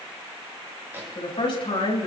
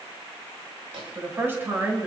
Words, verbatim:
For the first time,